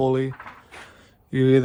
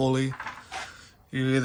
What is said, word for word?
ఈ